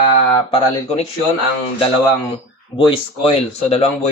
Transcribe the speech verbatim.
uh, parallel connection ang dalawang voice coil. So dalawang voice